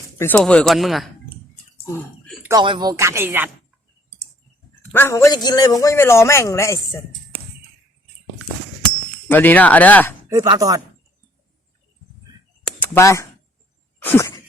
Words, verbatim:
เป็นโซเฟอร์ก่อนมึงอ่ะกล้องไม่โฟกัสไอ้สัตว์มาผมก็จะกินเลยผมก็ไม่รอแม่งแล้วไอ้สัตว์มาดีนะอะเด้อเฮ้ยปลาตอดไป